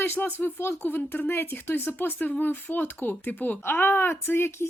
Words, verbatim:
знайшла свою фотку в інтернеті, хтось запостив мою фотку. Типу, а, це якийсь